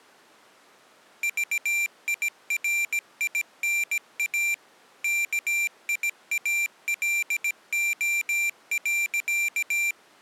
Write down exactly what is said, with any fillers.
(no speech)